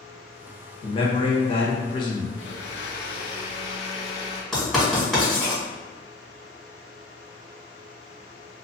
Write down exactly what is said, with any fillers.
remembering that imprisonment.